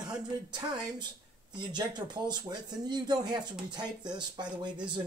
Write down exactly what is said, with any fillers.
hundred times the ejector pulse width, and you don't have to retype this, by the way, it is in